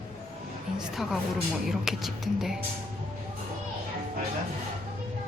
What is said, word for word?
인스타 각으로 뭐 이렇게 찍던데.